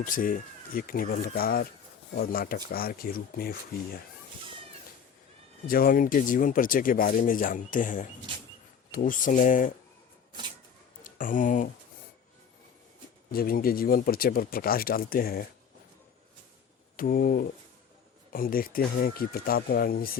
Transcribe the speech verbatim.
रूप से एक निबंधकार और नाटककार के रूप में हुई है। जब हम इनके जीवन परिचय के बारे में जानते हैं तो उस समय हम जब इनके जीवन परिचय पर प्रकाश डालते हैं तो हम देखते हैं कि प्रताप नारायण मिश्र